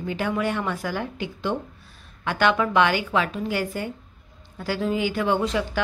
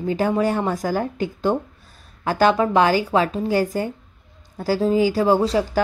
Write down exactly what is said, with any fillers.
मिठामुळे हा मसाला टिकतो। आता आपण बारीक वाटून घ्यायचं आहे। आता तुम्ही इथे बघू शकता